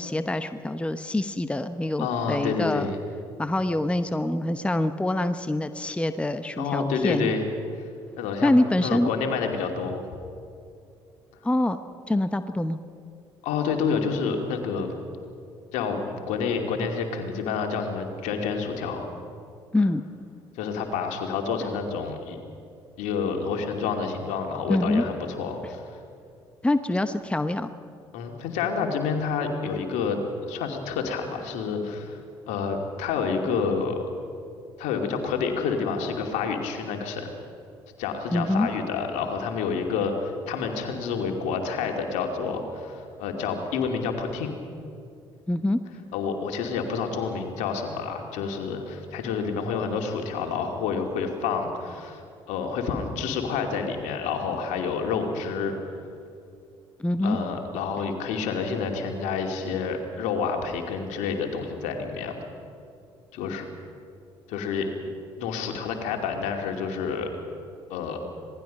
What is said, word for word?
携带薯条，就是细细的一个、哦、的一个，对对对，然后有那种很像波浪形的切的薯条哦，对对片。对，那种那你像那种本身国内卖的比较多。哦，加拿大不多吗？哦，对，都有，就是那个叫国内国内这些肯德基般上叫什么卷卷薯条，嗯就是他把薯条做成那种一一个螺旋状的形状，然后味道也嗯哼，很不错。它主要是调料。嗯，在加拿大这边，它有一个算是特产吧，是呃，它有一个它有一个叫魁北克的地方，是一个法语区那个省，是讲是讲法语嗯哼，的。然后他们有一个他们称之为国菜的，叫做呃叫英文名叫 poutine，嗯哼，呃我我其实也不知道中文名叫什么啦，就是它就是里面会有很多薯条，然后会会放呃会放芝士块在里面，然后还有肉汁。嗯哼，呃，然后也可以选择性的添加一些肉啊、培根之类的东西在里面，就是就是用薯条的改版，但是就是呃